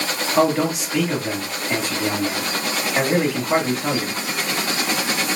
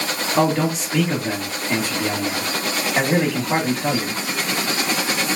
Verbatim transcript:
Oh, don't speak of them, answered the young man. I really can hardly tell you.